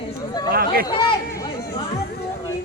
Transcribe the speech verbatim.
Okay.